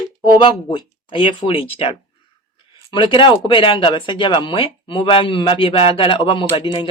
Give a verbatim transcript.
oba ggwe ayefuula ekitalo. Mulekerawo okubeera nga abasajja bammwe mubanyuma bye baagala oba mubadinanga